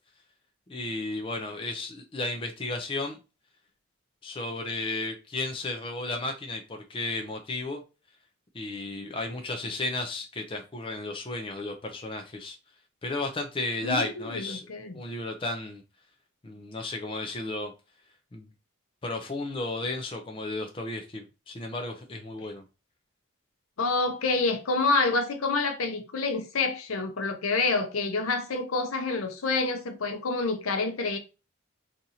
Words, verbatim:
Y bueno, es la investigación sobre quién se robó la máquina y por qué motivo. Y hay muchas escenas que transcurren en los sueños de los personajes. Pero es bastante light, ¿no? Mm, Es ok. un libro tan, mm, no sé cómo decirlo, mm, profundo o denso como el de Dostoyevsky. Sin embargo, es muy bueno. Ok, es como algo así como la película Inception, por lo que veo, que ellos hacen cosas en los sueños, se pueden comunicar entre ellos.